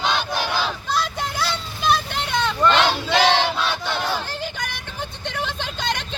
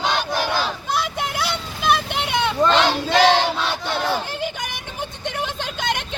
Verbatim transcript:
Mataram Mataram Vande Mataram.